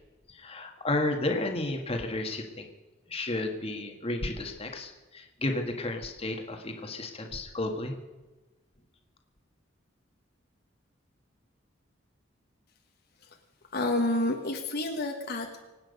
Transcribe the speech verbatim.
Are there any predators you think should be reintroduced next, given the current state of ecosystems globally? Um, if we look at